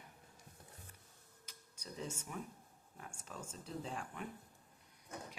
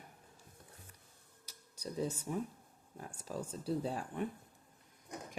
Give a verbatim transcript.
to this one. Not supposed to do that one.